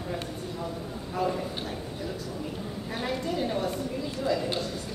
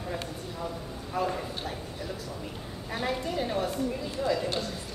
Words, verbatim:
product and see how how it like it looks on me. And I did, and it was really good. It was